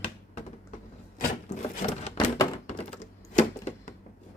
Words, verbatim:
(no speech)